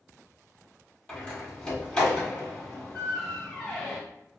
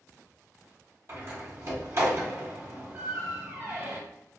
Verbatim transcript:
(no speech)